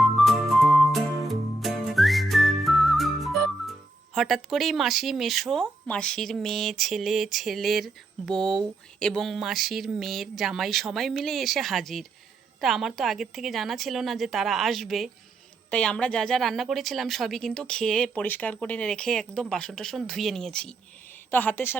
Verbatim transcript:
হঠাৎ করেই মাসি মেশো, মাসির মেয়ে, ছেলে, ছেলের বউ এবং মাসির মেয়ের জামাই সবাই মিলে এসে হাজির। তা আমার তো আগের থেকে জানা ছিল না যে তারা আসবে, তাই আমরা যা যা রান্না করেছিলাম সবই কিন্তু খেয়ে পরিষ্কার করে রেখে একদম বাসন টাসন ধুয়ে নিয়েছি। তো হাতের